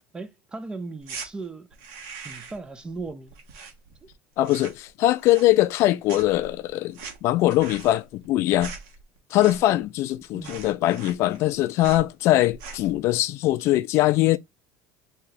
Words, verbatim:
哎，它那个米是米饭还是糯米？啊，不是，它跟那个泰国的芒果糯米饭不不一样，它的饭就是普通的白米饭，但是它在煮的时候就会加椰，